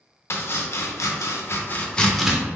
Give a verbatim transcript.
(no speech)